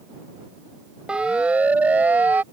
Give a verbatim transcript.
(no speech)